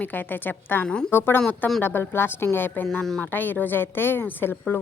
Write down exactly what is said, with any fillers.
మీకైతే చెప్తాను. లోపల మొత్తం డబుల్ ప్లాస్టింగ్ అయిపోయింది అనమాట. ఈరోజు అయితే సెల్ఫ్లు